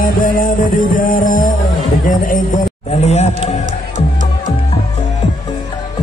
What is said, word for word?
adalah Deddy Biara dengan ekor. Kita lihat